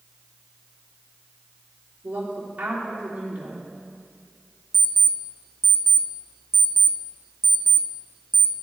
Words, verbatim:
Look out of the window.